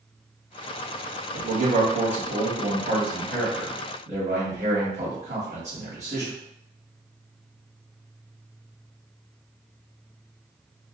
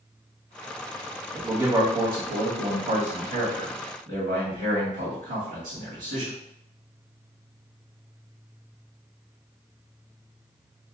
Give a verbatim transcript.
will give our courts a political and partisan character, thereby impairing public confidence in their decision.